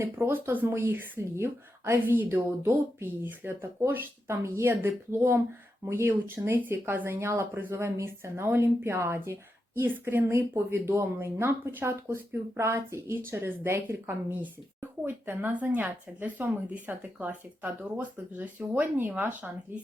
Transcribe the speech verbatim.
Не просто з моїх слів, а відео до-після. Також там є диплом моєї учениці, яка зайняла призове місце на Олімпіаді, і скріни повідомлень на початку співпраці і через декілька місяців. Приходьте на заняття для сьомих-десятих класів та дорослих вже сьогодні, і ваша англійська